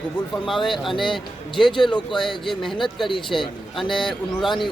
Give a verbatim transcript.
કબૂલ ફરમાવે અને જે જે લોકોએ જે મહેનત કરી છે અને નુરાની